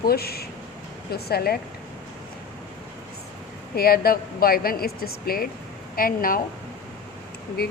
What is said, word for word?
push to select. Here the Y one is displayed, and now we